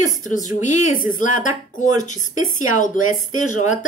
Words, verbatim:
ministros, juízes lá da Corte Especial do S T J